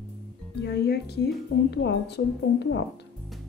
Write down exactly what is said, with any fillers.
E aí aqui, ponto alto sobre ponto alto.